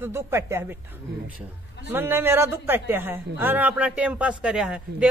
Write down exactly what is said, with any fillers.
तो दुख कट्या है बेटा, मन ने मेरा दुख कट्या है और अपना टाइम पास करया है।